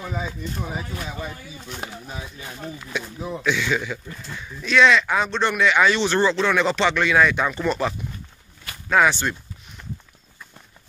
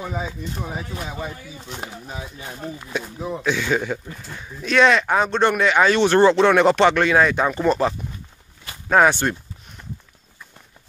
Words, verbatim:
like, it's not like some white people, them. You're moving them, no? Yeah, and go down there and use the rope, go down there, go paddle in it and come up back. Now swim.